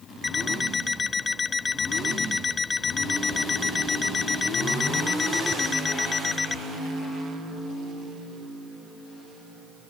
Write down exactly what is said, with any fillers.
(no speech)